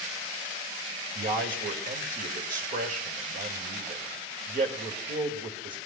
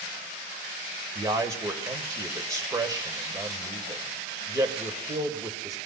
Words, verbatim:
The eyes were empty of expression and unmoving, yet were filled with this